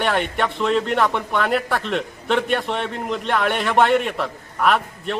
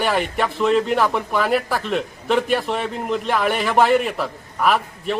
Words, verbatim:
आहेत त्या सोयाबीन आपण पाण्यात टाकलं तर त्या सोयाबीन मधल्या आळ्या ह्या बाहेर येतात. आज जेव्हा